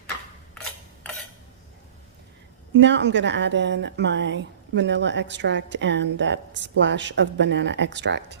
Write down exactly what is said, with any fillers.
Now I'm going to add in my vanilla extract and that splash of banana extract.